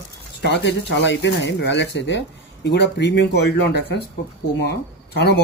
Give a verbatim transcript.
Stock అయితే చాలా అయిపోయినాయి వ్యాలెట్స్ అయితే. ఇవి కూడా ప్రీమియం క్వాలిటీలో ఉంటాయి ఫ్రెండ్స్. పూమా చాలా